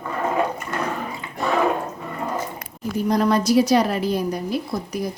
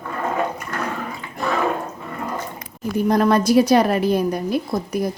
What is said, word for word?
ఇది మన మజ్జిగ చారు రెడీ అయిందండి. కొద్దిగా